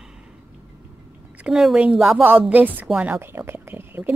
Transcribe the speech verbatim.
It's gonna rain lava on this one. Okay, okay, okay, okay. We can